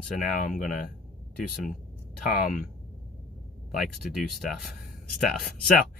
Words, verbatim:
So now I'm gonna do some Tom likes to do stuff stuff. So